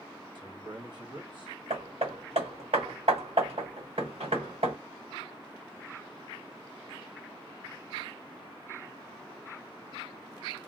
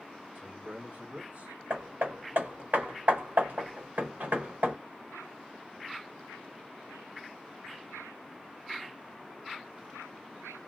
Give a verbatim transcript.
ten grams of grits.